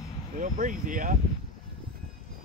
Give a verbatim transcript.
Real breezy, huh?